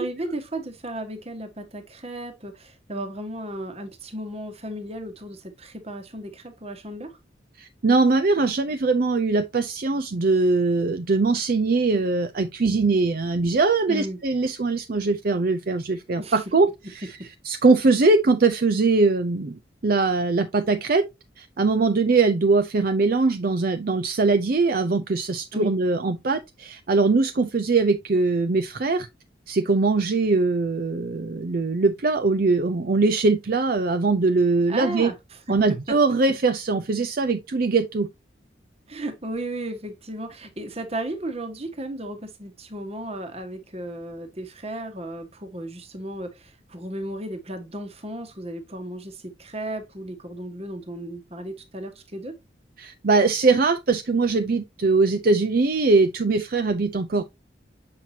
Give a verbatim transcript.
arrivait des fois de faire avec elle la pâte à crêpes, heu, d'avoir vraiment un un petit moment familial autour de cette préparation des crêpes pour la Chandeleur? Non, ma mère a jamais vraiment eu la patience de de m'enseigner, heu, à cuisiner, hein. Elle me disait: «Ah mais laisse Mmh. laisse-moi, laisse-moi, je vais le faire, je vais le faire, je vais le faire». Par contre, ce qu'on faisait quand elle faisait, hem, la la pâte à crêpes, à un moment donné, elle doit faire un mélange dans un dans le saladier avant que ça se Oui. tourne, heu, en pâte. Alors nous, ce qu'on faisait avec, heu, mes frères, c'est qu'on mangeait, heu, le le plat au lieu on on léchait le plat, heu, avant de le laver. Ah! On adorait faire ça, on faisait ça avec tous les gâteaux. Oui, oui, effectivement et ça t'arrive aujourd'hui quand même de repasser des petits moments, heu, avec, heu, tes frères, heu, pour, heu, justement, heu, pour remémorer des plats d'enfance où vous allez pouvoir manger ces crêpes ou les cordons bleus dont on parlait tout à l'heure toutes les deux? Bah, c'est rare parce que moi j'habite, heu, aux États-Unis et tous mes frères habitent encore